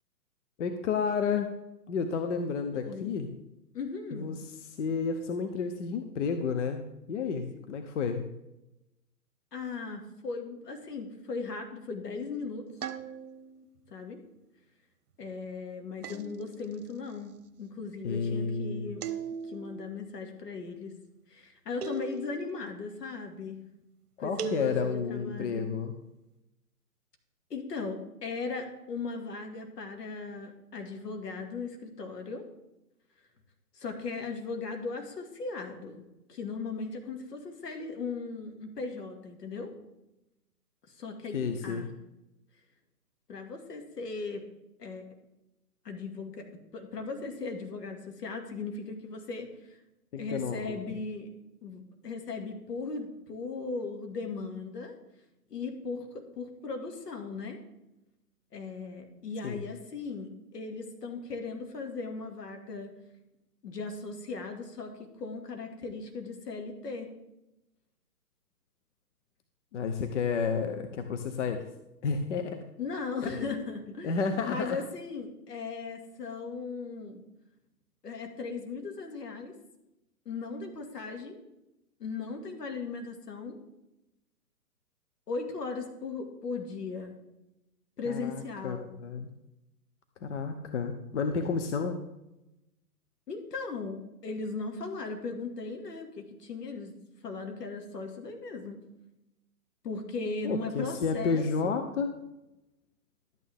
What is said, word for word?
Oi, Clara. Viu, eu tava lembrando Oi. daqui que Uhum. você ia fazer uma entrevista de emprego, né? E aí, como é que foi? Ah, foi assim, foi rápido, foi dez minutos, sabe? É, mas eu não gostei muito, não. Inclusive, eu tinha que, E... que mandar mensagem pra eles. Aí eu tô meio desanimada, sabe? Com Qual esse que era negócio de o trabalho. emprego? Então, era uma vaga para advogado no escritório, só que é advogado associado, que normalmente é como se fosse um, C L, um, um P J, entendeu? Só que Sei, aí, ah, sei. para você ser é, advogado, para você ser advogado associado, significa que você Tem que ter no... recebe recebe por, por demanda e por, por produção, né? É, e aí, Sim. assim, eles estão querendo fazer uma vaga de associado, só que com característica de C L T. Aí você quer, quer processar eles. Não, mas assim, é, são é três mil e duzentos reais, não tem passagem, não tem vale alimentação, oito horas por, por dia, Caraca, presencial. velho. Caraca. Mas não tem comissão? Então, eles não falaram, eu perguntei, né, o que que tinha, eles falaram que era só isso daí mesmo. Porque Pô, não é porque se é processo. P J...